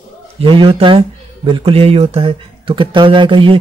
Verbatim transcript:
यही होता है, बिल्कुल यही होता है। तो कितना हो जाएगा ये